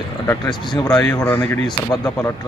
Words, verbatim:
doctor S P Singh ਬਰਾਏ ਹੋਰਾਂ ਨੇ ਜਿਹੜੀ ਸਰਬੱਤ ਦਾ ਭਲਾ